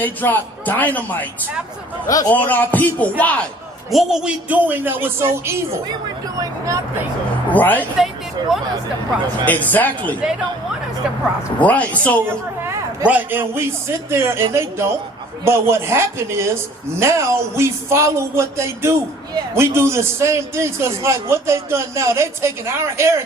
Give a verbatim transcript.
They dropped dynamite Absolutely. on our people. Why? What were we doing that was so evil? We were doing nothing. Right? They didn't want us to prosper. Exactly. They don't want us to prosper. Right. They so, never have. Right. And we sit there and they don't. But what happened is now we follow what they do. Yeah. We do the same things because like what they've done now, they're taking our heritage.